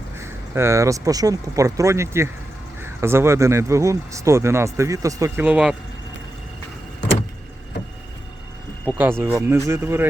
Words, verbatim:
розпашонку, партроніки, заведений двигун, сто одинадцять Віта, сто кіловат. Показую вам низи дверей.